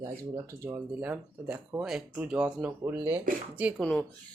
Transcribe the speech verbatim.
গাছগুলো একটু জল দিলাম। তো দেখো একটু যত্ন করলে যে কোনো